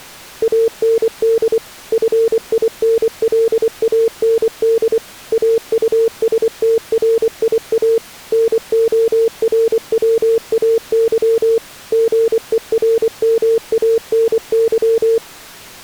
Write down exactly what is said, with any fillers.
(no speech)